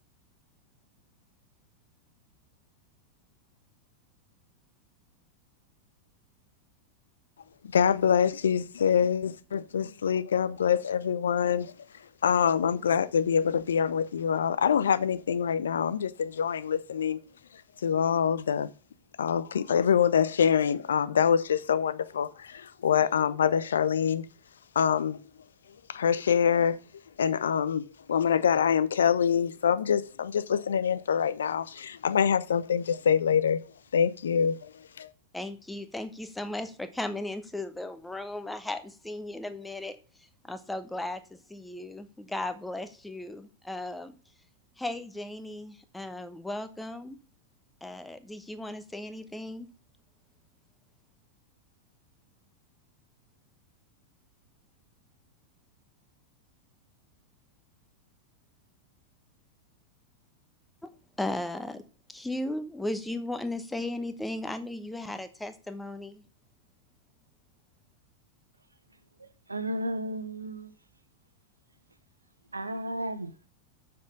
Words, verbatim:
God bless you, sis. Purposely, God bless everyone. Um, I'm glad to be able to be on with you all. I don't have anything right now. I'm just enjoying listening to all the all people, everyone that's sharing. Um, that was just so wonderful. What um, Mother Charlene, um, her share, and um, Woman of God, I am Kelly. So I'm just I'm just listening in for right now. I might have something to say later. Thank you. Thank you. Thank you so much for coming into the room. I hadn't seen you in a minute. I'm so glad to see you. God bless you. Um, hey, Janie, um, welcome. Uh, did you want to say anything? Uh, Q, was you wanting to say anything? I knew you had a testimony. Um, I